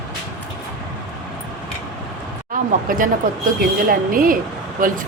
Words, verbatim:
మొక్కజొన్న పొత్తు గింజలన్నీ ఒలుచు